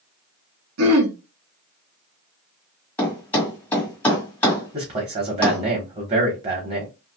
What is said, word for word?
This place has a bad name, a very bad name.